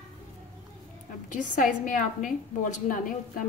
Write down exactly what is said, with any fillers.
अब जिस साइज़ में आपने बॉल्स बनाने उतना